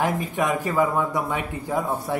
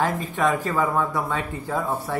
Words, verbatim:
I am Mister R K Verma, the my teacher of science.